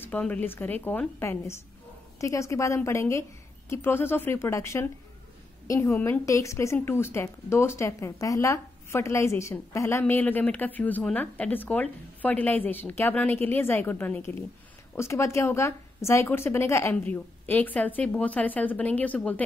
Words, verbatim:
Sperm release करे कौन, penis. ठीक है, उसके बाद हम पढ़ेंगे कि process of reproduction in human takes place in to step, दो स्टेप हैं। पहला फर्टिलाइजेशन, पहला मेल गैमेट का फ्यूज होना, दैट इज कॉल्ड फर्टिलाइजेशन, क्या बनाने के लिए, जाइगोट बनाने के लिए। उसके बाद क्या होगा, जाइगोट से बनेगा एम्ब्रियो, एक सेल से बहुत सारे सेल्स बनेंगे, उसे बोलते हैं